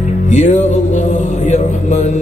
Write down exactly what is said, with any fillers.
Ya Allah, Ya Rahman.